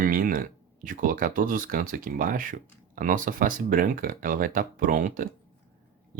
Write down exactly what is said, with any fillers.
termina de colocar todos os cantos aqui embaixo, a nossa face branca ela vai estar pronta